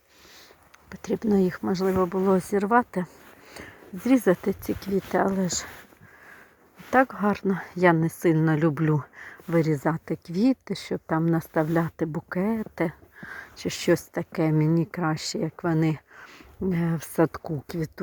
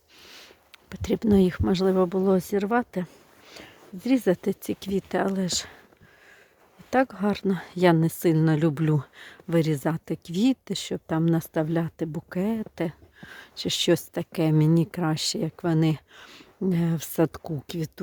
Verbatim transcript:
Потрібно їх, можливо, було зірвати, зрізати ці квіти, але ж так гарно. Я не сильно люблю вирізати квіти, щоб там наставляти букети чи щось таке. Мені краще, як вони в садку квітуть.